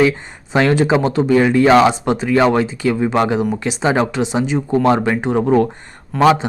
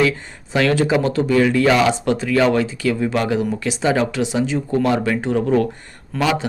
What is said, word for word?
ಸಂಯೋಜಕ ಮತ್ತು ಬಿಎಲ್ಡಿಯ ಆಸ್ಪತ್ರೆಯ ವೈದ್ಯಕೀಯ ವಿಭಾಗದ ಮುಖ್ಯಸ್ಥ ಡಾಕ್ಟರ್ ಸಂಜೀವ್ ಕುಮಾರ್ ಬೆಂಟೂರ್ ಅವರು ಮಾತನಾಡಿದರು.